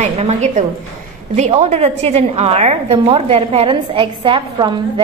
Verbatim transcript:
Memang gitu. The older the children are, the more their parents accept from them.